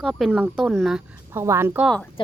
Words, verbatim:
ก็เป็นบางต้นนะผักหวานก็จะ